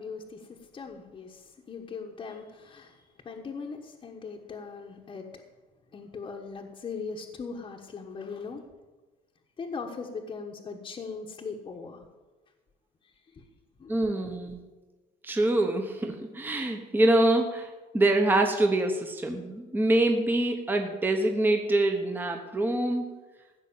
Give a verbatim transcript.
use the system is you give them twenty minutes and they turn it into a luxurious two hour slumber, you know. Then the office becomes a chain sleepover. Mm, true. you know, there has to be a system. Maybe a designated nap room,